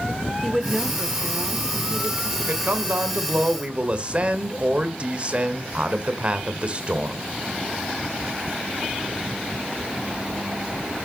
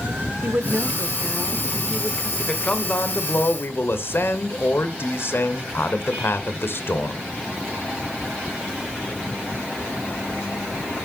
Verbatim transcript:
He would know before. He would come. If it comes on to blow, we will ascend or descend out of the path of the storm.